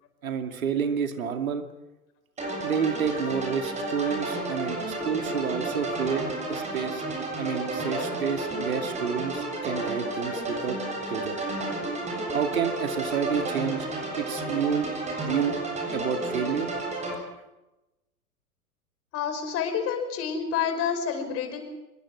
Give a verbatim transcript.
I mean, failing is normal. They will take more risk. Students, I mean, schools should also create a space, I mean, safe space where students can try things without pressure. How can a society change its view, view about failure? Uh, society can change by the celebrating